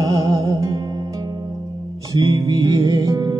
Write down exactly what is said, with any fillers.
Si bien